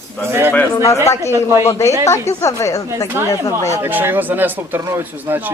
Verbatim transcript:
У нас так і молодий, так і завидний. Якщо його занесло в Терновицю, значить